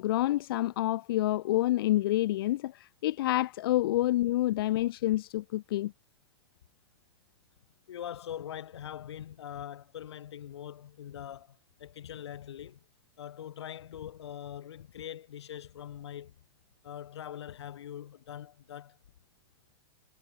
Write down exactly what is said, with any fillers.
ground some of your own ingredients, it adds a whole new dimensions to cooking. You are so right. I have been uh, experimenting more in the uh, kitchen lately uh, to trying to uh, recreate dishes from my uh, traveler. Have you done that?